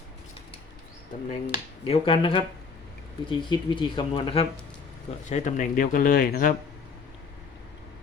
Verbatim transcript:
ตำแหน่งเดียวกันนะครับวิธีคิดวิธีคำนวณนะครับก็ใช้ตำแหน่งเดียวกันเลยนะครับ